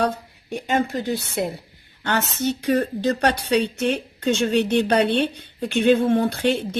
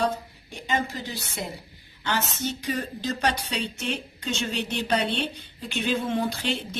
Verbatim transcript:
et un peu de sel, ainsi que deux pâtes feuilletées que je vais déballer et que je vais vous montrer.